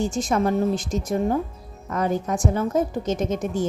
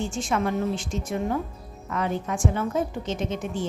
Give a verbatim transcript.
দিয়েছি সামান্য মিষ্টির জন্য, আর এই কাঁচা লঙ্কা একটু কেটে কেটে দিয়ে